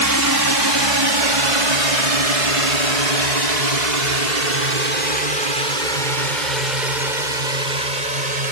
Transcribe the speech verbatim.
(no speech)